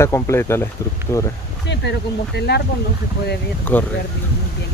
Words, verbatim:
Está completa la estructura. Sí, pero como está el árbol no se puede ver, Correcto. ver bien.